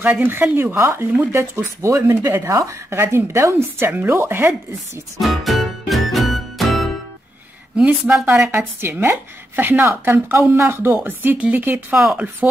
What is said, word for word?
غادي نخليوها لمده اسبوع. من بعدها غادي نبداو نستعملوا هاد الزيت. بالنسبه لطريقه الاستعمال فاحنا كنبقاو ناخذوا الزيت اللي كيطفى الفوق